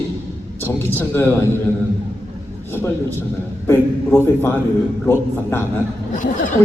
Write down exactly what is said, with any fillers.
전기차인가요? 아니면은 휘발유차인가요? เป็นรถไฟฟ้าหรือรถสันดาปนะ